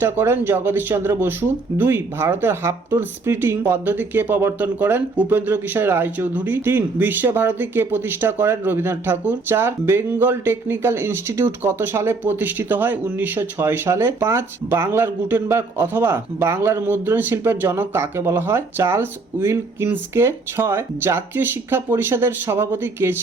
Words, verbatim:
করেন জগদীশ চন্দ্র বসু। দুই, ভারতের হাফটোন স্প্লিটিং পদ্ধতি কে প্রবর্তন করেন? উপেন্দ্র কিশোর রায়চৌধুরী। তিন, বিশ্বভারতী কে প্রতিষ্ঠা করেন? রবীন্দ্রনাথ ঠাকুর। চার, বেঙ্গল টেকনিক্যাল ইনস্টিটিউট কত সালে প্রতিষ্ঠিত হয়? উনিশশো ছয় সালে। পাঁচ, বাংলার গুটেনবার্গ অথবা বাংলার মুদ্রণ শিল্পের জনক কাকে বলা হয়? চার্লস উইলকিন্সকে। ছয়, জাতীয় শিক্ষা পরিষদের সভাপতি কে